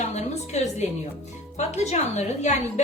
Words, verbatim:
Patlıcanlarımız közleniyor. Patlıcanları yani